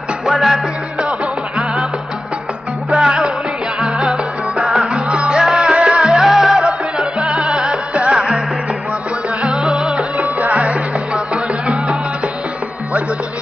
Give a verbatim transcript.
ولكنهم عابوا وباعوني عابوا باعوا يا يا يا رب الأرباب ساعدني وكن عوني ساعدني وكن عوني وجدني